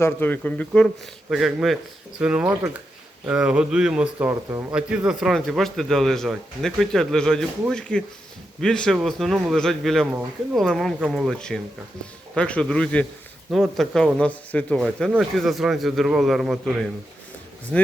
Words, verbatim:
стартовий комбікорм, так як ми свиноматок е, годуємо стартовим. А ті засранці, бачите, де лежать? Не хочуть лежати у кучці, більше в основному лежать біля мамки. Ну, але мамка молодчинка. Так що, друзі, ну от така у нас ситуація. Ну, а ті засранці одірвали арматурину.